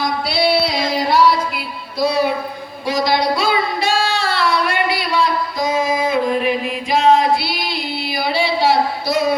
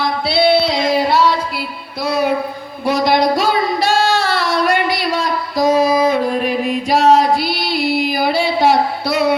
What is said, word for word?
राजकित्तोड गोदड़ गुंडा वंडी वात्तोड रेली जाजी ओडे तात्तोड